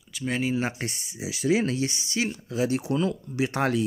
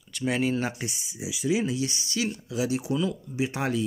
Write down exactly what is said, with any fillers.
ثمانين ناقص عشرين هي ستين، غادي يكونوا بطاليين.